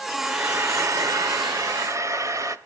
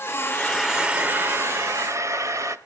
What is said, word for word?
(no speech)